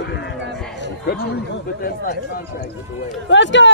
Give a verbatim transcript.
Let's go!